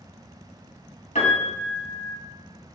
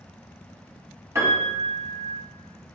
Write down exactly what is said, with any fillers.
(no speech)